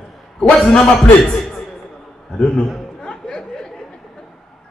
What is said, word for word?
What's the number plate? I don't know.